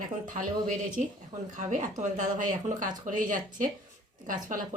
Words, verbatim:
এখন থালেও বেড়েছি, এখন খাবে। আর তোমার দাদাভাই এখনও কাজ করেই যাচ্ছে, গাছপালা